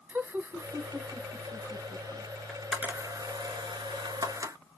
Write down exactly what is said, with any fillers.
(no speech)